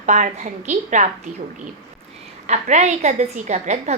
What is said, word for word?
अपार धन की प्राप्ति होगी। अपरा एकादशी का व्रत